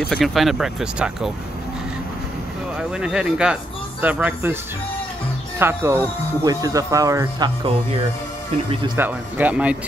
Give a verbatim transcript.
If I can find a breakfast taco. So I went ahead and got the breakfast taco, which is a flour taco here. Couldn't resist that one. Got my